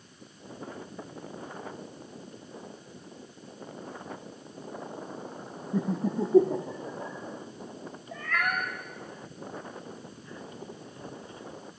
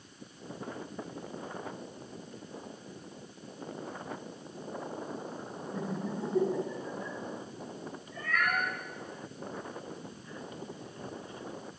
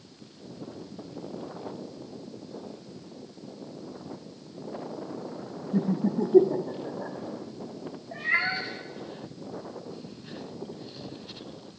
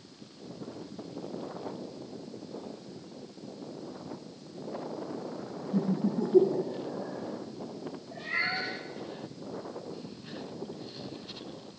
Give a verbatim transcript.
(no speech)